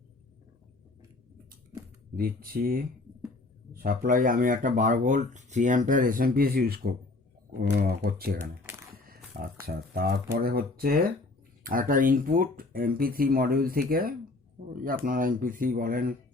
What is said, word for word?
দিচ্ছি। সাপ্লাই আমি একটা বারো volt three ampere S M P S use করছি এখানে। আচ্ছা, তারপরে হচ্ছে একটা ইনপুট এমপি থ্রি মডিউল থেকে, আপনারা এমপি থ্রি বলেন